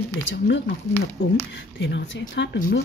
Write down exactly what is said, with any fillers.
để cho nước nó không ngập úng thì nó sẽ thoát được nước.